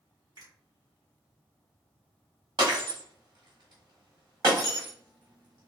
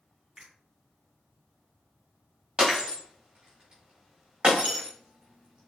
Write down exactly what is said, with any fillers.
(no speech)